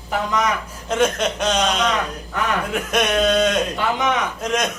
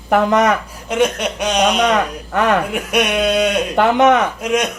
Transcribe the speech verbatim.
Tama. Tama. Ah. Tama.